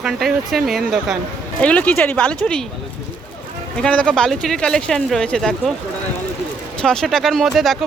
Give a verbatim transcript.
দোকানটাই হচ্ছে মেন দোকান। এগুলো কি চারি? বালুচুরি। এখানে দেখো বালুচুরির কালেকশন রয়েছে। দেখো ছশো টাকার মধ্যে দেখো